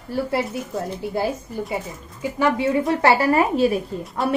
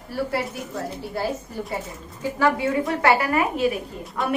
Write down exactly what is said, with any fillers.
Look at the quality guys, look at it, कितना beautiful pattern है ये देखिए।